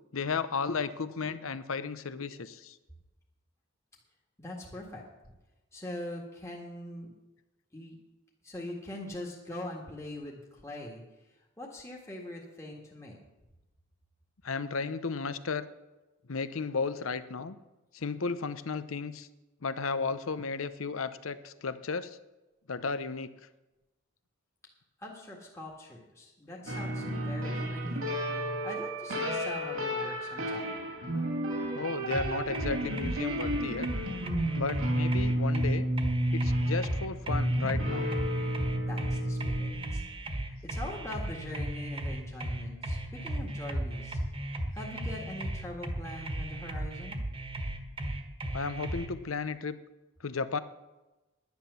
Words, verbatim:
They have all the equipment and firing services. That's perfect. So can you, so you can just go and play with clay. What's your favorite thing to make? I am trying to master making bowls right now. Simple functional things, but I have also made a few abstract sculptures that are unique. Abstract sculptures. That sounds very creative. I'd like to see some of your work sometime. Oh, they are not exactly museum worthy yet, but maybe one day. It's just for fun right now. That's the spirit. It's all about the journey and the enjoyment. Speaking of journeys, have you got any travel plans on the horizon? I am hoping to plan a trip to Japan